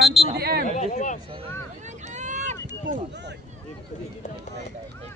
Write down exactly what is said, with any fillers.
Bantu D M.